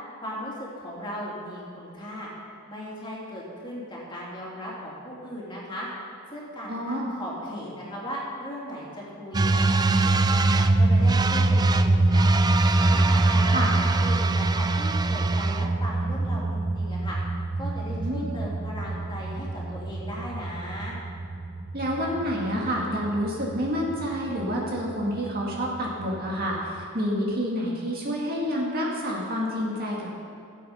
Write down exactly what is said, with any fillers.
ความรู้สึกของเรามีคุณค่าไม่ใช่เกิดขึ้นจากการยอมรับของผู้อื่นนะคะซึ่งการตั้งขอบเขตนะคะว่าเรื่องไหนจะคุยก็ไม่ได้ว่าเป็นการค่ะนะคะที่เปิดใจรับฟังเรื่องเราวจริงๆอะค่ะก็จะได้ช่วยเติมพลังใจให้กับตัวเองได้นะ แล้ววันไหนอะค่ะยังรู้สึกไม่มั่นใจหรือว่าเจอคนที่เขาชอบตัดบทอะค่ะมีวิธีไหนที่ช่วยให้ยังรักษาความจริงใจกับ